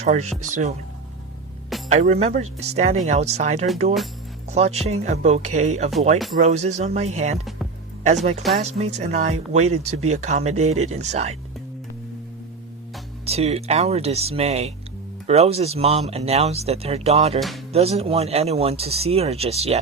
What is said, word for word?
charged soon. I remember standing outside her door, clutching a bouquet of white roses on my hand, as my classmates and I waited to be accommodated inside. To our dismay, Rose's mom announced that her daughter doesn't want anyone to see her just yet.